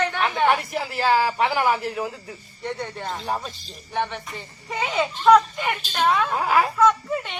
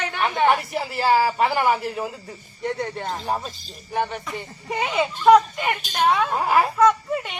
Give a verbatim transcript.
அந்த கடைசி அந்த பதினாலாம் தேதியில வந்து லவஸ் லவஸ் ஹக்கு இருக்குடா ஹக்குடே